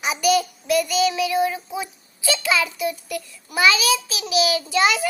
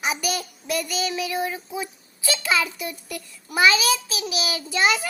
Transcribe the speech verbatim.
അതെ ബെദേ മേരോട് കൊച്ചു കറുത്തൊട്ട് മഴയത്തിന്റെ